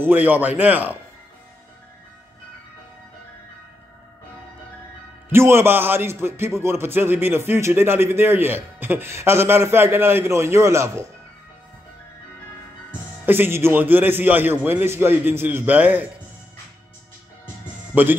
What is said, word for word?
who they are right now. You worry about how these people are going to potentially be in the future. They're not even there yet. As a matter of fact, they're not even on your level. They see you doing good. They see y'all here winning. They see y'all here getting to this bag. But do